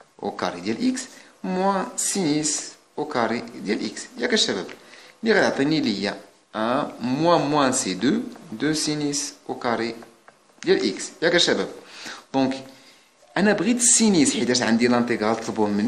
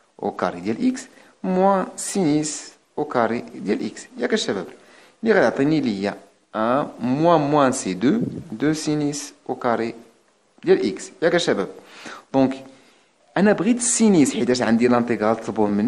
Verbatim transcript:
au carré ديال x moins sinus au carré ديال x. ياك الشباب اللي غيعطيني ليا un moins moins c'est deux deux sinus au carré ديال x. ياك الشباب دونك انا بغيت السينيس حيتاش عندي لانتيغرال طلبوه مني